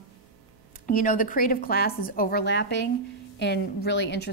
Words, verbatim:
you know, the creative class is overlapping in really interesting